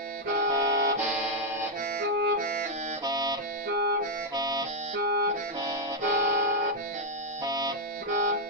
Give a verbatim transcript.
(no speech)